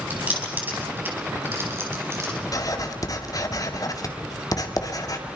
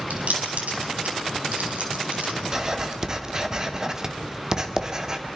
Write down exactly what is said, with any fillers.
(no speech)